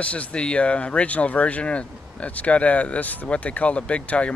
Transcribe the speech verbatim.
This is the uh, original version. It's got a this what they call the Big Tiger.